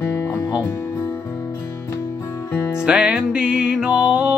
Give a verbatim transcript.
I'm home. Standing on